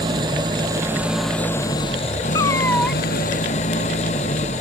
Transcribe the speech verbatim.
(no speech)